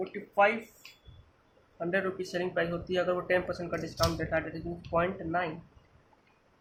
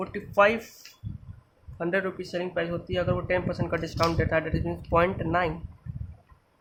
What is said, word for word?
Forty five hundred rupees selling price होती है। अगर वो टेन परसेंट का डिस्काउंट देता है, date is mean point nine